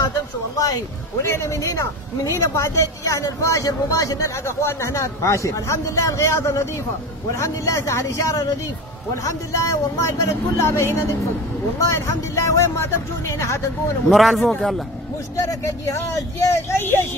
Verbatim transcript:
تمشي والله، ولينا من هنا من هنا بعد اتجاهنا الفاشر مباشر نلحق اخواننا هناك. ماشي. الحمد لله القياده نظيفه، والحمد لله ساحل الاشاره نظيف، والحمد لله والله البلد كلها بهنا ننفق، والله الحمد لله وين ما تمشوا نحن حتلقونا. نور على فوق يلا. مشتركه جهاز جيش اي شيء.